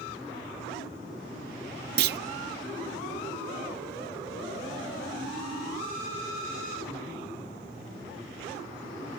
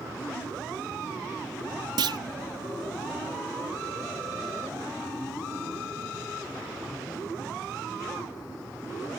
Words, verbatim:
(no speech)